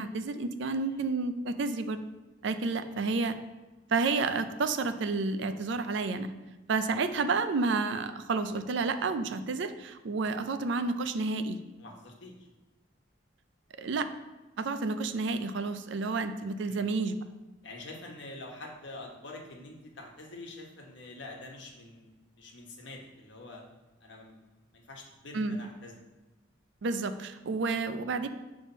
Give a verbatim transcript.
أعتذر أنتِ كمان ممكن تعتذري برضه، ولكن لأ، فهي فهي اقتصرت الاعتذار عليّا أنا، فساعتها بقى ما خلاص قُلت لها لأ ومش هاعتذر، وقطعت معاها النقاش نهائي. ما اعتذرتيش. لأ، قطعت النقاش نهائي خلاص، اللي هو أنتِ ما تلزمنيش بقى. يعني شايفة إن لو حد أجبرِك إن أنتِ تعتذري، شايفة إن لأ، ده مش من مش من سماتِك، اللي هو أنا م ما ينفعش تجبرني إن أنا إمم، أعتذر. بالضبط. و وبعدين